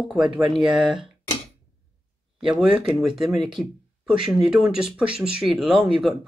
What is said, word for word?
awkward when you're, you're working with them and you keep pushing. You don't just push them straight along. You've got to